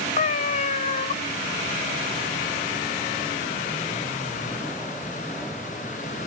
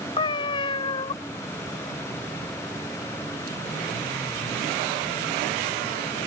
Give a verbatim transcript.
(no speech)